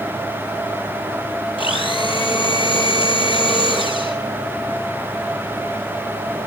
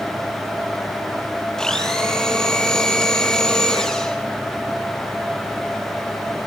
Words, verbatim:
(no speech)